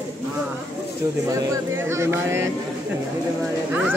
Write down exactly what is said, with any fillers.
Itu di mana? Di mana? Di mana?